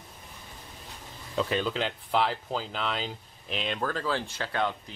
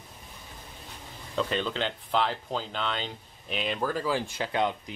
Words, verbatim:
Okay, looking at five point nine, and we're going to go ahead and check out the